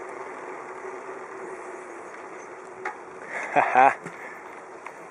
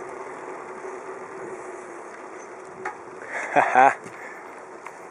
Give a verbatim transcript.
Haha.